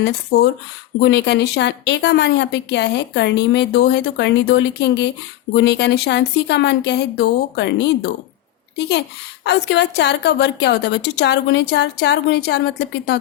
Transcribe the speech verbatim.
Minus four गुने का निशान, ए का मान यहाँ पे क्या है, करनी में दो है तो करनी दो लिखेंगे, गुने का निशान, सी का मान क्या है, दो करनी दो। ठीक है। अब उसके बाद चार का वर्ग क्या होता है बच्चों, चार गुने चार, चार गुने चार मतलब कितना